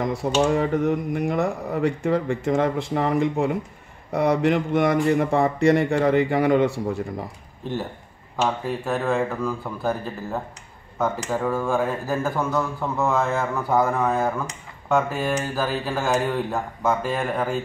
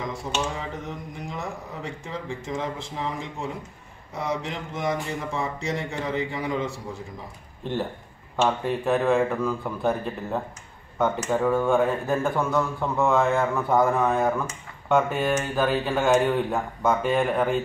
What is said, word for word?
സ്വാഭാവികമായിട്ട് ഇത് നിങ്ങളെ വ്യക്തി വ്യക്തിപരമായ പ്രശ്നമാണെങ്കിൽ പോലും ബിനു പ്രദാനം ചെയ്യുന്ന പാർട്ടിയെക്കാരും അറിയിക്കാൻ അങ്ങനെ വല്ലതും സംഭവിച്ചിട്ടുണ്ടോ? ഇല്ല, പാർട്ടിക്കാരുമായിട്ടൊന്നും സംസാരിച്ചിട്ടില്ല. പാർട്ടിക്കാരോട് പറയാൻ ഇതെൻ്റെ സ്വന്തം സംഭവമായ കാരണം സാധനമായ കാരണം പാർട്ടിയെ ഇതറിയിക്കേണ്ട കാര്യവുമില്ല. പാർട്ടിയെ അറിയിച്ച